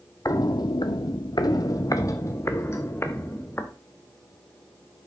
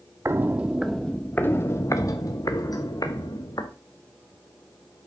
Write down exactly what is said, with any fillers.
(no speech)